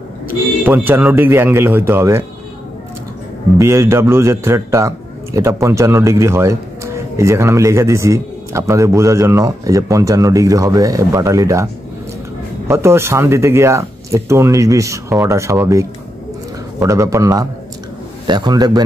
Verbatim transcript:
পঞ্চান্ন degree angle হইতে হবে। বিএসডব্লিউ যে থ্রেডটা এটা পঞ্চান্ন ডিগ্রি হয়, এই যেখানে আমি লিখে দিছি আপনাদের বোঝার জন্য, এই যে পঞ্চান্ন ডিগ্রি হবে এই বাটালিটা। হয়তো শান দিতে গিয়া একটু উনিশ বিশ হওয়াটা স্বাভাবিক, ওটা ব্যাপার না। এখন দেখবেন